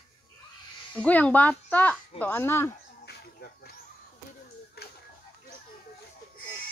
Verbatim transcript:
Gue yang bata, tuh Ana.